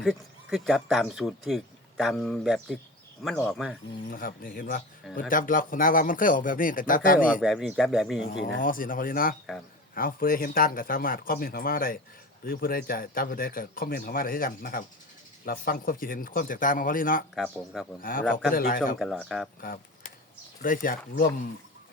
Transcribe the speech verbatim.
คือคือจับตามสูตรที่ตามแบบที่มันออกมาอืมนะครับนี่เห็นว่าเพิ่นจับลักษณะว่ามันเคยออกแบบนี้ก็จับตามนี้ออกแบบนี้จับแบบนี้จริงๆนะอ๋อสินะพอดีเนาะครับเอาผู้ใดเห็นต่างก็สามารถคอมเมนต์เข้ามาได้หรือผู้ใดจะจับไปได้ก็คอมเมนต์เข้ามาได้คือกันนะครับรับฟังความคิดเห็นความแตกต่างของพอดีเนาะครับผมครับผมรับคำติชมกันหรอครับครับได้อยากร่วม